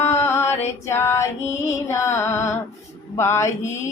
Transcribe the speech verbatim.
আর চাহি না বাহি